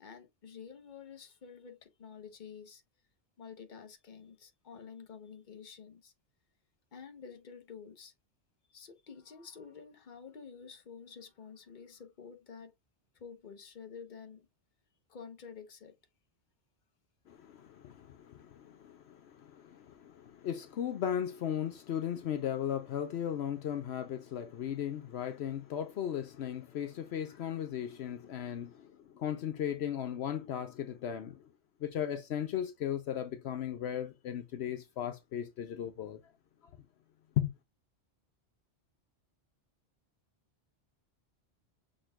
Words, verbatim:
And real world is filled with technologies, multitaskings, online communications, and digital tools. So teaching students how to use phones responsibly support that purpose rather than contradicts it. If school bans phones, students may develop healthier long term habits like reading, writing, thoughtful listening, face to face conversations, and concentrating on one task at a time, which are essential skills that are becoming rare in today's fast paced digital world.